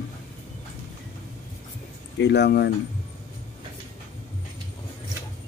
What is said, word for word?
kailangan